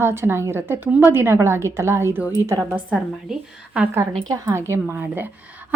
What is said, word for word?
ಚೆನ್ನಾಗಿರುತ್ತೆ. ತುಂಬ ದಿನಗಳಾಗಿತ್ತಲ್ಲ ಇದು ಈ ಥರ ಬಸ್ಸಾರು ಮಾಡಿ, ಆ ಕಾರಣಕ್ಕೆ ಹಾಗೆ ಮಾಡಿದೆ.